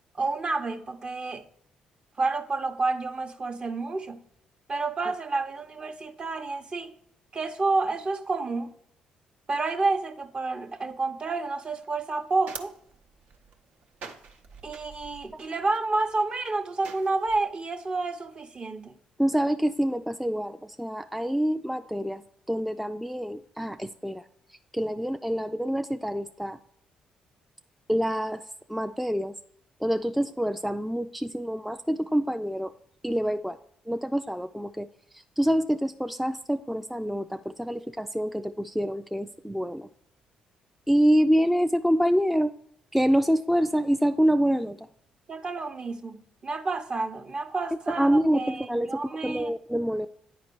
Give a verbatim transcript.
o una vez, porque fue algo por lo cual yo me esforcé mucho. Pero pasa en la vida universitaria en sí, que eso, eso es común, pero hay veces que por el, el contrario uno se esfuerza poco y, y le va más o menos, tú sacas una vez y eso es suficiente. Tú sabes que sí me pasa igual, o sea, hay materias donde también, ah, espera, que en la vida, en la vida universitaria está las materias donde tú te esfuerzas muchísimo más que tu compañero y le va igual. ¿No te ha pasado? Como que tú sabes que te esforzaste por esa nota, por esa calificación que te pusieron que es buena. Y viene ese compañero que no se esfuerza y saca una buena nota. Saca lo mismo. Me ha pasado, me ha Eso a pasado mí en lo que personal, eso yo como que me, me, me molesta.